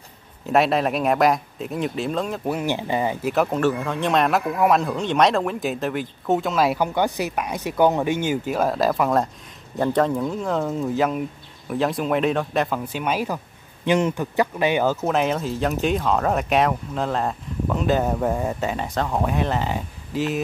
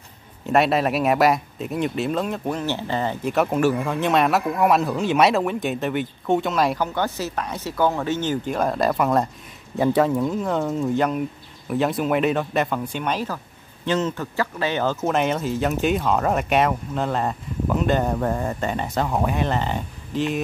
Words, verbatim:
Thì đây đây là cái ngã ba. Thì cái nhược điểm lớn nhất của căn nhà là chỉ có con đường này thôi, nhưng mà nó cũng không ảnh hưởng gì mấy đâu quý anh chị, tại vì khu trong này không có xe tải xe con rồi đi nhiều, chỉ là đa phần là dành cho những người dân người dân xung quanh đi thôi, đa phần xe máy thôi. Nhưng thực chất đây ở khu này thì dân trí họ rất là cao, nên là vấn đề về tệ nạn xã hội hay là đi